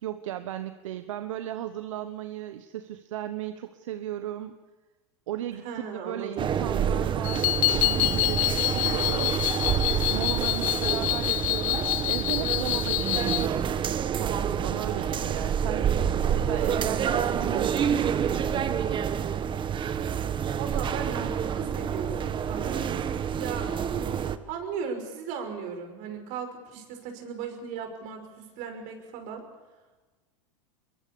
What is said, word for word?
Yok ya, benlik değil. Ben böyle hazırlanmayı, işte süslenmeyi çok seviyorum. Oraya He, gittiğimde böyle anladım. insanlar var, müşteriler var. Molalarımızı beraber yapıyoruz. Evde hep molada gidiyorum. Bana öyle geliyor yani. Sen, sen eğer Şey günü küçük vermeyin yani. Valla ben nasıl diyeyim? Ya anlıyorum, sizi de anlıyorum. Hani kalkıp işte saçını başını yapmak, süslenmek falan.